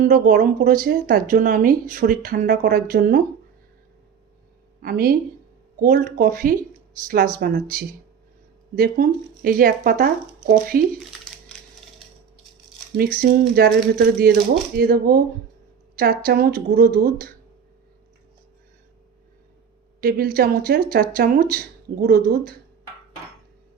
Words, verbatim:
প্রচণ্ড গরম পড়েছে, তার জন্য আমি শরীর ঠান্ডা করার জন্য আমি কোল্ড কফি স্লাশ বানাচ্ছি। দেখুন এই যে এক পাতা কফি মিক্সিং জারের ভেতরে দিয়ে দেবো দিয়ে দেবো চার চামচ গুঁড়ো দুধ, টেবিল চামচের চার চামচ গুঁড়ো দুধ,